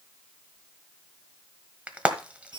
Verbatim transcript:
(no speech)